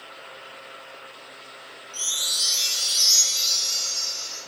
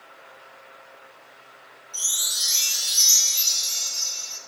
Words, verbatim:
(no speech)